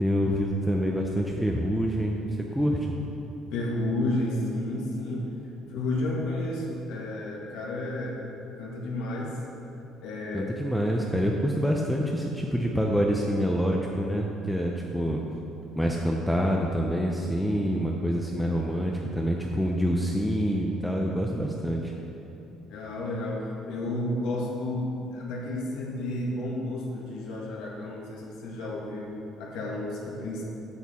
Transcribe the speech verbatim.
Tenho ouvido também bastante Ferrugem. Você curte? Ferrugem, sim, sim. Ferrugem eu conheço. É, o cara é, canta demais. Canta É, demais, cara. Eu curto bastante esse tipo de pagode assim melódico, né? Que é tipo mais cantado também, assim, uma coisa assim mais romântica também, tipo um Dilsinho e tal. Eu gosto bastante. legal, legal. Eu gosto daquele C D Bom Gosto de Jorge Aragão. Não sei se você já ouviu aquela música Príncipe.